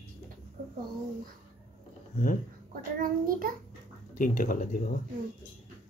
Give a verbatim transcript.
রং হ্যাঁ কটা রং দিটা তিনটে কালার দিবা হুম